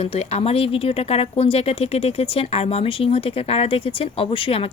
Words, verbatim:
আমার এই ভিডিওটা কারা কোন জায়গা থেকে দেখেছেন আর ময়মনসিংহ থেকে কারা দেখেছেন অবশ্যই আমাকে